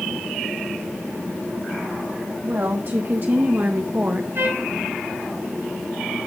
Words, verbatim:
Well, to continue my report,